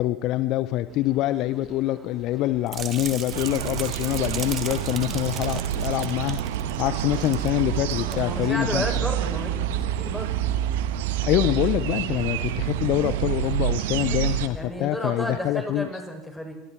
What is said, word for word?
والكلام ده، فيبتدوا بقى اللعيبه تقول لك اللعيبه العالميه بقى تقول لك اه برشلونه بقى جامد دلوقتي، فانا مثلا اروح العب العب معاها، عكس مثلا السنه اللي فاتت بتاع الفريق مثلا. ايوه انا بقول لك بقى انت لما كنت خدت دوري ابطال اوروبا او السنه الجايه مثلا خدتها فيدخلك مثلا كفريق